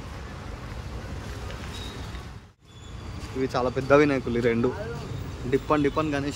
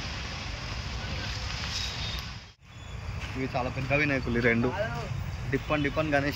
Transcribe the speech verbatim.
ఇవి చాలా పెద్ద వినాయకులు రెండు. డిప్పన్ డిప్పన్ గణేష్